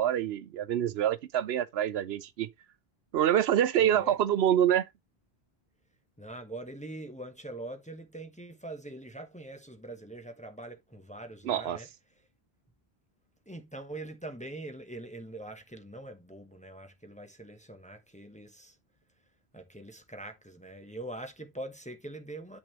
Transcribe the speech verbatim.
fora e a Venezuela que tá bem atrás da gente aqui. O problema é fazer feio é. na Copa do Mundo, né? Não, agora ele, o Ancelotti, ele tem que fazer, ele já conhece os brasileiros, já trabalha com vários Nossa. lá, né? Então ele também, ele, ele, ele, eu acho que ele não é bobo, né? Eu acho que ele vai selecionar aqueles, aqueles craques, né? E eu acho que pode ser que ele dê uma,